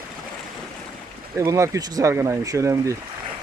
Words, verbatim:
E bunlar küçük zarganaymış, önemli değil.